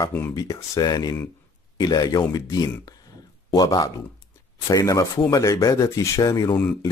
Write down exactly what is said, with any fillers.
تبعهم بإحسان إلى يوم الدين. وبعد، فإن مفهوم العبادة شامل